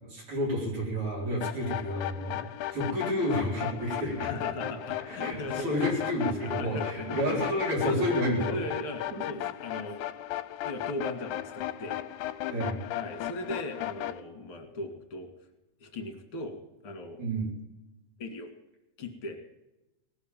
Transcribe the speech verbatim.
作ろうとするときは、では作るときは、クックドゥを買ってきて、それで作るんですけども、ガラスの中に注いでないんですよ。あの、豆板醤を使って、はい、それで、あの、まあ、豆腐とひき肉と、あの、うん、ネギを切って、